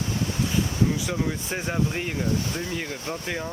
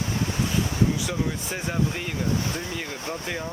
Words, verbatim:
Nous sommes le seize avril deux mille vingt et un.